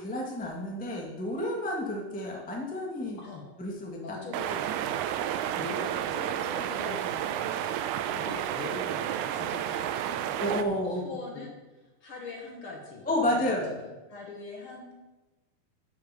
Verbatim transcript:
달라진 않는데 노래만 그렇게 완전히 아, 머릿속에 딱 맞아. 어, 소원은 하루에 한 가지. 어, 맞아요. 하루에 한